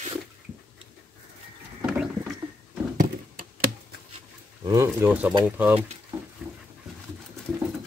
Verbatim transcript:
Ừ, vô xà bông thơm.